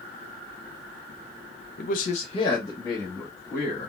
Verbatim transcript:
It was his head that made him look queer.